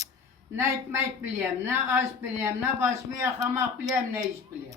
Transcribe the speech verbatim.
Ne ekmek bileyim, ne aş bileyim, ne başımı yakamak bileyim, ne iş bileyim.